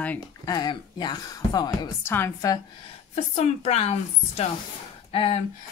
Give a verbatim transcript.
um, yeah, I thought it was time for, for some brown stuff. Um,